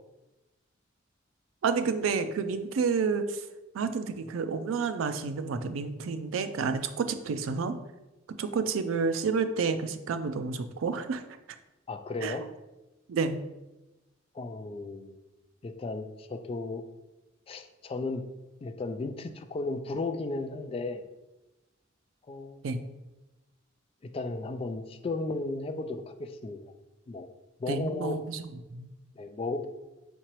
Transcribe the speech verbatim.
아니, 근데 그 민트, 아, 하여튼 되게 그 오묘한 맛이 있는 것 같아요. 민트인데 그 안에 초코칩도 있어서 그 초코칩을 씹을 때 그 식감도 너무 좋고. 아, 그래요? 네. 어, 일단 저도, 저는 일단 민트 초코는 불호기는 한데, 어, 네. 일단은 한번 시도는 해보도록 하겠습니다. 뭐, 네. 어, 먹어, 그죠. 네, 먹,